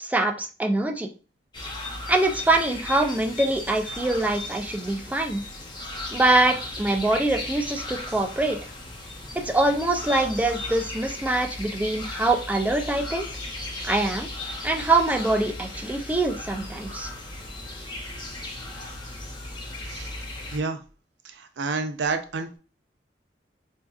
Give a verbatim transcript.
saps energy. And it's funny how mentally I feel like I should be fine, but my body refuses to cooperate. It's almost like there's this mismatch between how alert I think I am and how my body actually feels sometimes. Yeah, and that un-